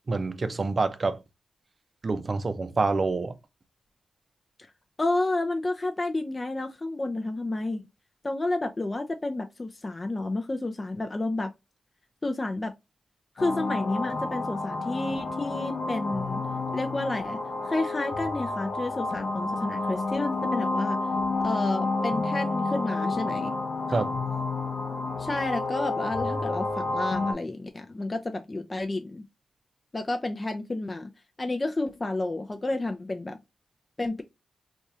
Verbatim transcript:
เหมือนเก็บสมบัติกับหลุมฝังศพของฟาโรห์อะเออแล้วมันก็แค่ใต้ดินไงแล้วข้างบนนะทำทำไมตรงก็เลยแบบหรือว่าจะเป็นแบบสุสานเหรอมันคือสุสานแบบอารมณ์แบบสุสานแบบคือสมัยนี้มันจะเป็นสุสานที่ที่เป็นเรียกว่าอะไรอะคล้ายๆกันเนี่ยค่ะคือสุสานของศาสนาคริสต์ที่มันจะเป็นแบบว่าเออเป็นแท่นขึ้นมาใช่ไหมครับใช่แล้วก็แบบว่าถ้าเกิดเราฝังล่างอะไรอย่างเงี้ยมันก็จะแบบอยู่ใต้ดินแล้วก็เป็นแท่นขึ้นมาอันนี้ก็คือฟาโรห์เขาก็เลยทำเป็นแบบเป็น